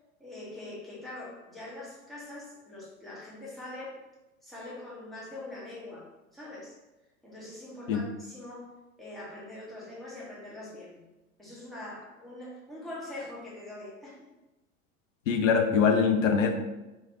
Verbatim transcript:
Eh, que, que claro, ya en las casas los, la gente sale, sale con más de una lengua, ¿sabes? Entonces es Sí. importantísimo eh, aprender otras lenguas y aprenderlas bien. Eso es una, un, un consejo que te doy. Sí, claro, igual el internet.